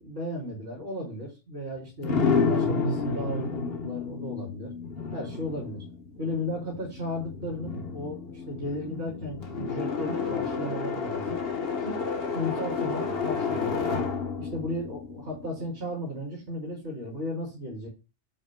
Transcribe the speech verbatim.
beğenmediler. Olabilir. Veya işte başka birisi daha uygunluklar, o da olabilir. Her şey olabilir. Böyle mülakata çağırdıklarının o işte gelir giderken ücretleri karşılamaları lazım. Kurumsal firma karşılıyor. İşte buraya hatta seni çağırmadan önce şunu bile söylüyorum. Buraya nasıl gelecek?